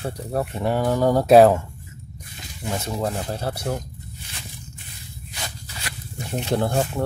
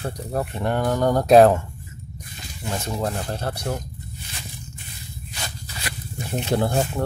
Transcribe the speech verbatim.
Cái chỗ gốc thì nó nó nó, nó cao, nhưng mà xung quanh là phải thấp xuống, xuống cho nó thoát nước.